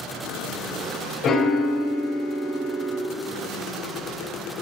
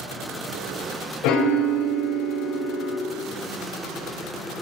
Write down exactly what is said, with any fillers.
(no speech)